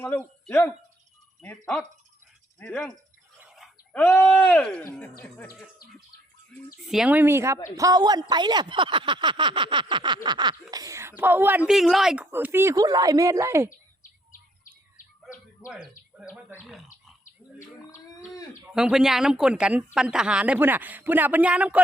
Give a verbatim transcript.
มาลูกเสียงนี่ทักเสียงเอ้ยเสียงไม่มีครับพ่ออ้วนไปแล้วพ่ออ้วนวิ่งร้อยสี่คูณร้อยเมตรเลยเพิ่งพันยางน้ำก้นกันปันทหารได้พุ่นน่ะพุ่นน่ะพันยางน้ำก้น